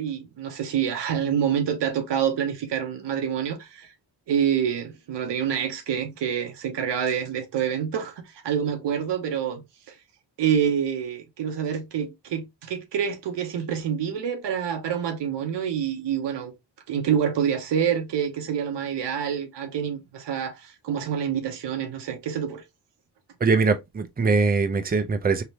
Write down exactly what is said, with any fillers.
Y no sé si en algún momento te ha tocado planificar un matrimonio. Eh, bueno, tenía una ex que, que se encargaba de, de estos eventos, algo me acuerdo, pero eh, quiero saber qué, qué, qué crees tú que es imprescindible para, para un matrimonio y, y, bueno, en qué lugar podría ser, qué, qué sería lo más ideal, a quién, o sea, cómo hacemos las invitaciones, no sé, ¿qué se te ocurre? Oye, mira, me, me, ex- me parece